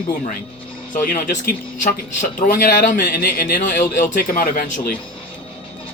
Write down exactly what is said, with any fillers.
boomerang. So, you know, just keep chucking, ch throwing it at them, and, and, they, and then it'll, it'll take them out eventually.